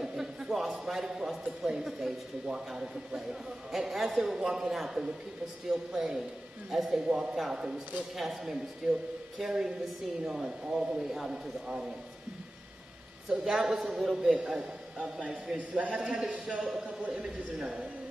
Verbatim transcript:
and crossed right across the playing stage to walk out of the play. And as they were walking out, there were people still playing. Mm-hmm. As they walked out, there were still cast members still carrying the scene on all the way out into the audience. So that was a little bit of, of my experience. Do I have time to show a couple of images or not?